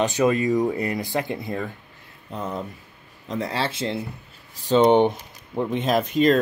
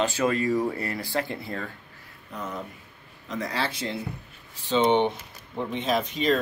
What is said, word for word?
I'll show you in a second here um, on the action. So what we have here